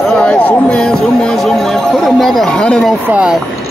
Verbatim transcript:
All right, zoom in, zoom in, zoom in. Put another one hundred on five.